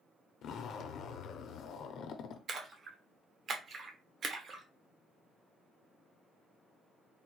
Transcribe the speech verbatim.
(no speech)